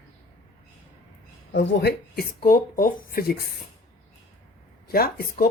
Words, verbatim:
और वो है स्कोप ऑफ फिजिक्स। क्या? स्कोप